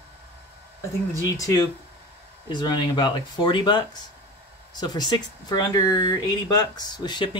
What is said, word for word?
I think the G two is running about like forty bucks. So for six, for under eighty bucks with shipping